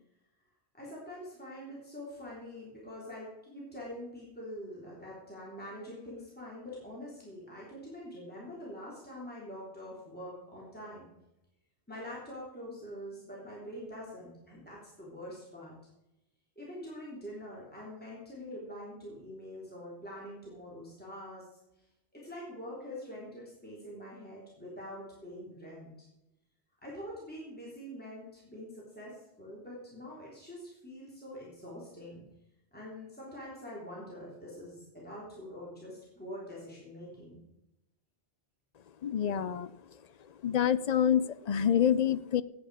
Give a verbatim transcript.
I sometimes find it so funny because I keep telling people uh, that I'm managing things fine, but honestly, I don't even remember the last time I logged off work on time. My laptop closes, but my brain doesn't, and that's the worst part. Even during dinner, I'm mentally replying to emails or planning tomorrow's tasks. It's like work has rented space in my head without paying rent. I thought being busy meant being successful, but now it just feels so exhausting. And sometimes I wonder if this is adulthood or just poor decision making. Yeah, that sounds really painful.